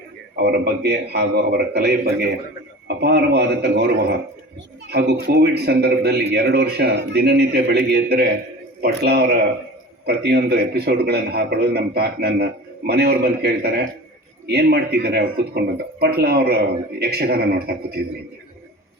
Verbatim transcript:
ಅವರ ಬಗ್ಗೆ ಹಾಗೂ ಅವರ ಕಲೆಯ ಬಗ್ಗೆ ಅಪಾರವಾದಂಥ ಗೌರವ. ಹಾಗೂ ಕೋವಿಡ್ ಸಂದರ್ಭದಲ್ಲಿ ಎರಡು ವರ್ಷ ದಿನನಿತ್ಯ ಬೆಳಿಗ್ಗೆ ಎದ್ದರೆ ಪಟ್ಲ ಅವರ ಪ್ರತಿಯೊಂದು ಎಪಿಸೋಡ್ಗಳನ್ನು ಹಾಕೊಳ್ಳೋದು ನಮ್ಮ ತಾ ನನ್ನ ಮನೆಯವ್ರು ಬಂದು ಕೇಳ್ತಾರೆ, ಏನು ಮಾಡ್ತಿದ್ದಾರೆ ಅವ್ರು ಕೂತ್ಕೊಂಡು. ಪಟ್ಲ ಅವರ ಯಕ್ಷಗಾನ ನೋಡ್ತಾ ಕೂತಿದ್ವಿ.